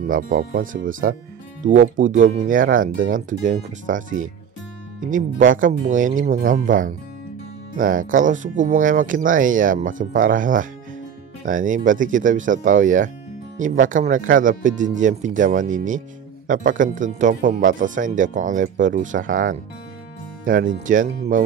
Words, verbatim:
Balikpapan sebesar dua puluh dua miliaran dengan tujuan investasi. Ini bahkan bunga ini mengambang. Nah, kalau suku bunga makin naik ya makin parah lah. Nah, ini berarti kita bisa tahu ya. Ini bahkan mereka ada perjanjian pinjaman ini tanpa ketentuan pembatasan yang dilakukan oleh perusahaan. Dan rincian